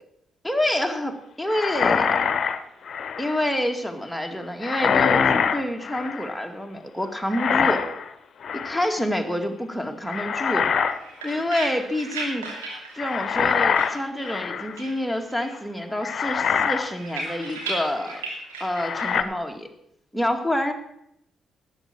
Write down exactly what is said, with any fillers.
因为因为因为什么来着呢？因为对于川普来说，美国扛不住。一开始美国就不可能扛得住，因为毕竟，就像我说的，像这种已经经历了三十年到四四十年的一个呃全球贸易，你要忽然